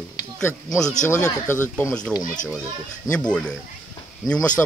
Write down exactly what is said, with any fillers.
Как может человек оказать помощь другому человеку, не более. Не в масштабах